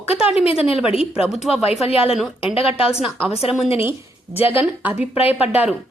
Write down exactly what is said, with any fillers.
ఒక్కతాటి మీద నిలబడి ప్రభుత్వ వైఫల్యాలను ఎండగట్టాల్సిన అవసరం ఉందని జగన్ అభిప్రాయపడ్డారు.